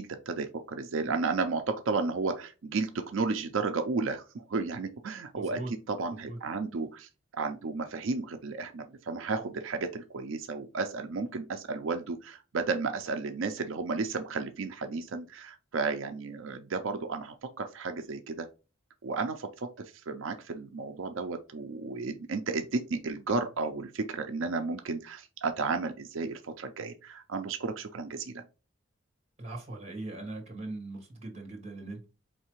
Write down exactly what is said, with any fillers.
ده ابتدى يفكّر إزاي، لأن أنا معتقد طبعًا إن هو جيل تكنولوجي درجة أولى يعني هو مضبوط، أكيد طبعًا مضبوط. هيبقى عنده عنده مفاهيم غير اللي إحنا بنفهمها، هاخد الحاجات الكويسة وأسأل ممكن أسأل والده بدل ما أسأل الناس اللي هم لسه مخلّفين حديثًا، فيعني ده برضه أنا هافكّر في حاجة زي كده، وأنا فضفضت ف معاك في الموضوع دوّة وأنت ادّيتني الجرأة والفكرة إن أنا ممكن أتعامل إزاي الفترة الجاية، أنا باشكرك شكرًا جزيلًا. العفو على إيه، أنا كمان مبسوط جدًا، جدًا إن